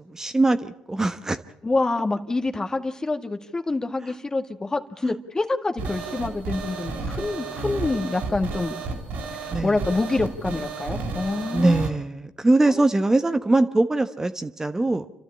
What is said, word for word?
너무 심하게 있고. 와 막 일이 다 하기 싫어지고 출근도 하기 싫어지고 하 진짜 퇴사까지 결심하게 된 정도로 큰 큰 약간 좀 네. 뭐랄까 무기력감이랄까요? 어. 네. 그래서 제가 회사를 그만둬 버렸어요 진짜로.